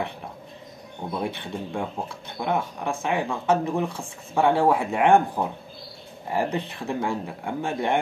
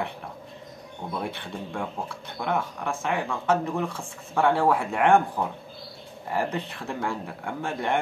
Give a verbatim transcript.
وبغي تخدم به في وقت الفراغ راه صعيب. نقدر نقول لك خاصك تصبر على واحد العام اخر باش تخدم عندك، اما العام